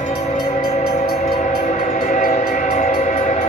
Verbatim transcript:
(no speech)